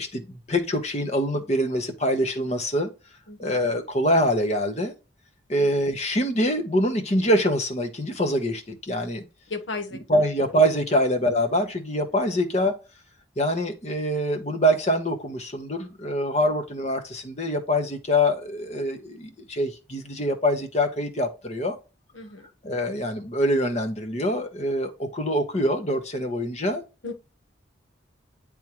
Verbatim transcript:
İşte, pek çok şeyin alınıp verilmesi, paylaşılması, Hı hı. eee, kolay hâle geldi. Eee, şimdi bunun ikinci aşamasına, ikinci faza geçtik. Yani, Yapay zekâ. yapay yapay zekâyla beraber. Çünkü yapay zekâ, yani, eee, bunu belki sen de okumuşsundur. Eee, Harvard Üniversitesi'nde yapay zekâ, eee, şey, gizlice yapay zekâ kayıt yaptırıyor. Hı hı. Eee, yani, öyle yönlendiriliyor. Eee, okulu okuyor dört sene boyunca. Hı